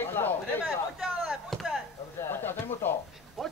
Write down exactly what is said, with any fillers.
Jdeme, pojďte ale, pojďte! Pojďte, dej mu to!